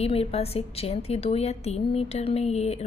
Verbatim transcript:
ये मेरे पास एक चेन थी, दो या तीन मीटर में ये